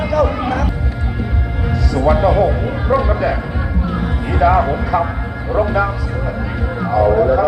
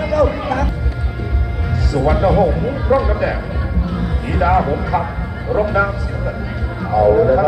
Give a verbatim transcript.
สุวรรณหงส์ร่องน้ำแดงธิดาหงส์คำร่องน้ำสีน้ำเงินเอา